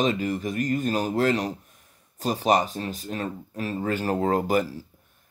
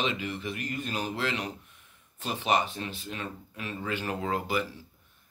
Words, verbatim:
other dude, because we usually know we're no flip flops in the, in the in the original world, but